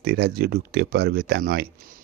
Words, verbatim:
রাজ্যে ঢুকতে পারবে তা নয়।